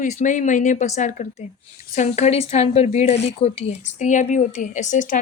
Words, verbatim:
इसमें ही महीने पसार करते हैं। संखड़ी स्थान पर भीड़ अधिक होती है, स्त्रियां भी होती है। ऐसे स्थान